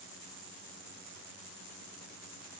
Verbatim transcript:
(no speech)